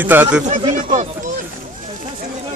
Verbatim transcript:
Вітати.